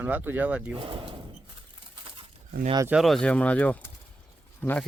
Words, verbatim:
વાતું જવા દઉં અને આ ચરો છે હમણાં જો નાખી